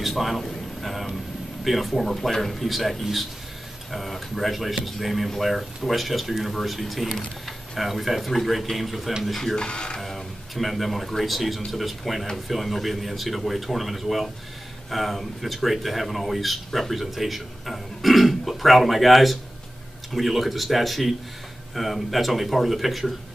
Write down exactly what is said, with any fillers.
Final. Um, being a former player in the P SAC East, uh, congratulations to Damian Blair, the Westchester University team. Uh, we've had three great games with them this year. Um, commend them on a great season to this point. I have a feeling they'll be in the N C double A tournament as well. Um, and it's great to have an all-East representation. Um, but proud of my guys. When you look at the stat sheet, um, that's only part of the picture.